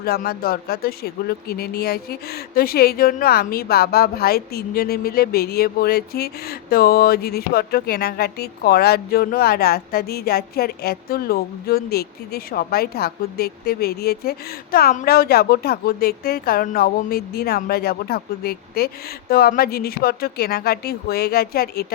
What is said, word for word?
আমার দরকার, তো সেগুলো কিনে নিয়ে আসি। তো সেই জন্য আমি বাবা ভাই তিনজনে মিলে বেরিয়ে পড়েছি তো জিনিসপত্র কেনাকাটি করার জন্য। আর রাস্তা দিয়ে যাচ্ছি আর এত লোকজন দেখছি যে সবাই ঠাকুর দেখতে বেরিয়েছে, তো আমরাও যাব ঠাকুর দেখতে, কারণ নবমীর দিন আমরা যাব ঠাকুর দেখতে। তো আমার জিনিসপত্র কেনাকাটি হয়ে গেছে আর এটা